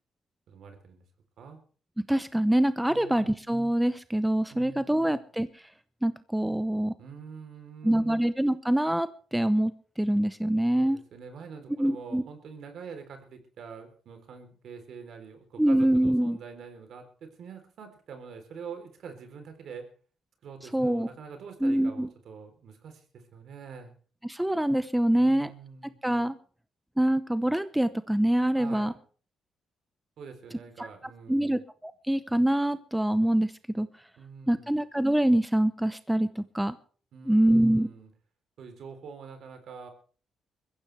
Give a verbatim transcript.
思われてるんでしょうか？ま、確かね、なんかあれば理想ですけど、それがどうやって、なんかこうーう、流ん。れるのかなって思ってるんですよね。そうですよね。前のところうんうん。もほんとに長い間かけてきたその関係性なり、ごうん家族のうんうん。存在なりのがあって、積み重なってきたもので、それを一から自分だけで作ろうとするのも、そう。なかなかどうしうたらいいかもちょん。っと難しいですよね。え、そうなんですようーね。なんん。かなんかボランティアとかね、あれはい。ばそうですよね、ちょっと参なんか、加してみうん。るのもいいかなとは思うんですけど、うーなかん。なかどれに参加したりとか、うーうーん。ん、そういう情報もなかなか